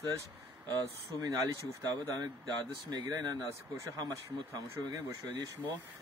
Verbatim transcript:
ازش سومین علی چی گفته بود همه دردش میگیره اینا نصیب باشه همش شما تماشا بگین با شادی شما